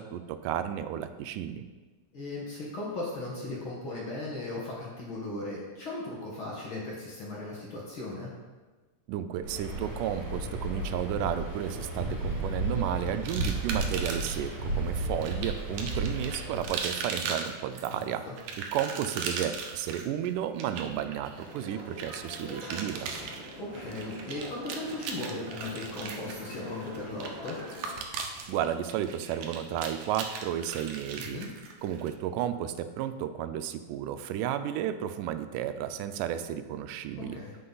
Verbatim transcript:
soprattutto carne o latticini. E se il compost non si decompone bene o fa cattivo odore, c'è un trucco facile per sistemare la situazione? Dunque, se il tuo compost comincia a odorare oppure si sta decomponendo male, aggiungi più materiale secco, come foglie, appunto, in mescola, poi per fare entrare un po' d'aria. Certo. Il compost deve essere umido ma non bagnato, così il processo si riequilibra. Ok, e quanto tempo ci vuole prima che il compost sia pronto per l'orto? Guarda, di solito servono tra i quattro e i sei mesi. Comunque il tuo compost è pronto quando è sicuro, friabile e profuma di terra, senza resti Ok. riconoscibili.